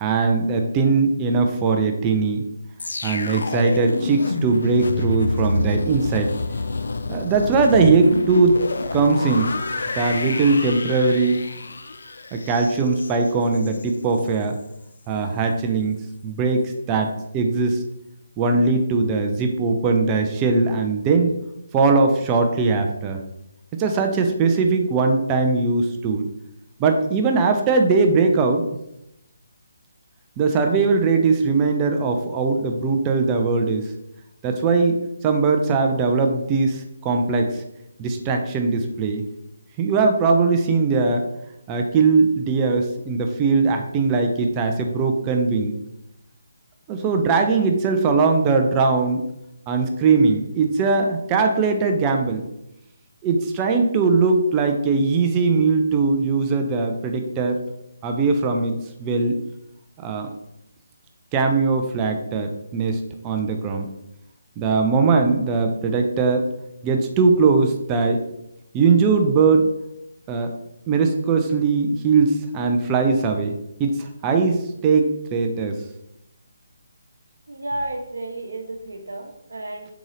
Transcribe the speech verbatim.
and uh, thin enough for a teeny and excited chicks to break through from the inside. Uh, that's where the egg tooth comes in. That little temporary uh, calcium spike on the tip of a uh, hatchling's breaks that exist only to the zip open the shell and then fall off shortly after. It's a, such a specific one-time use tool. But even after they break out, the survival rate is reminder of how the brutal the world is. That's why some birds have developed this complex distraction display. You have probably seen the uh, kill deers in the field acting like it has a broken wing. So dragging itself along the ground and screaming. It's a calculated gamble. It's trying to look like a easy meal to lure the predator away from its well uh, camouflaged nest on the ground. The moment the predator gets too close, the injured bird uh, miraculously heals and flies away. It's high stake theaters. Yeah, it really is a theater. And